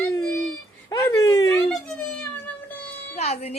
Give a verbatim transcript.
Honey.